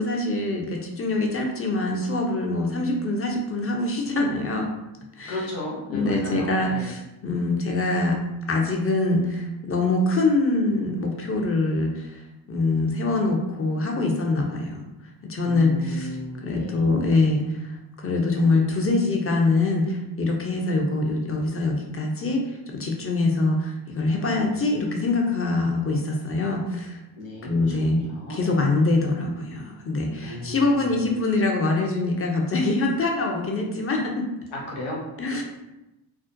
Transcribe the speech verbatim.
사실 그 집중력이 짧지만 수업을 뭐 삼십 분, 사십 분 하고 쉬잖아요. 그렇죠. 네 근데 맞아요. 제가 네. 음 제가 아직은 너무 큰 목표를 음 세워 놓고 하고 있었나 봐요. 저는 음 네. 그래도 예 그래도 정말 두세 시간은 이렇게 해서 요거 요 여기서 여기까지 좀 집중해서 이걸 해 봐야지 이렇게 생각하고 있었어요. 네 근데 그러시군요. 계속 안 되더라고요. 근데 십오 분, 음. 이십 분이라고 말해 주니까 갑자기 현타가 오긴 했지만 아 그래요?